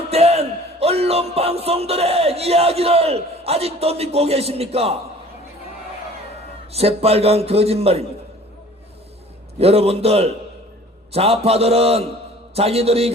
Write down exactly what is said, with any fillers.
된 언론 방송들의 이야기를 아직도 믿고 계십니까? 새빨간 거짓말입니다. 여러분들, 좌파들은 자기들이